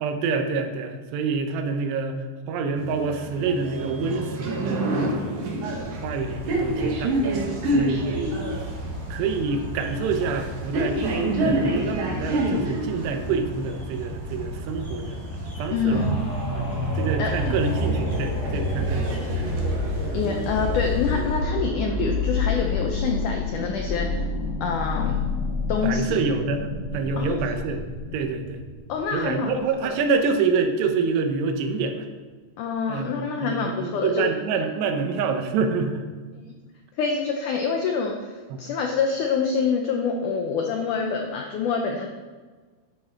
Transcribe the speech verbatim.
哦，对啊，对啊，对啊，所以它的那个花园，包括室内的那个温室花园也都挺大，所以可以感受一下古代中国古代就是近代贵族的这个这个生活的方式啊，这个看个人兴趣，对对，看个人兴趣。也呃对，那那它里面，比如就是还有没有剩下以前的那些嗯东西？白色有的，有有白色，对对对。哦，那还蛮不错它它现在就是一个就是一个旅游景点嘛，嗯，那那还蛮不错的，就卖卖卖门票的。可以进去看一眼，因为这种起码是在市中心，就墨我我在墨尔本嘛，就墨尔本它